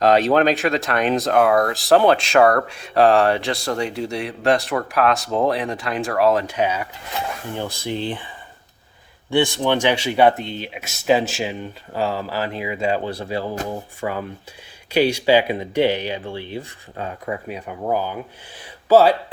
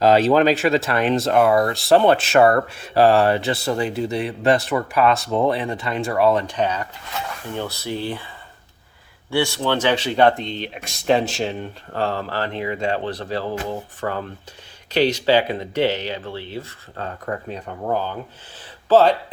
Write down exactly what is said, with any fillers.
Uh, you want to make sure the tines are somewhat sharp, uh, just so they do the best work possible, and the tines are all intact. And you'll see this one's actually got the extension um, on here that was available from Case back in the day, I believe. Uh, correct me if I'm wrong. But